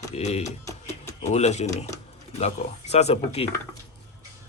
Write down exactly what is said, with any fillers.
Et vous laissez. D'accord. Ça, c'est pour qui?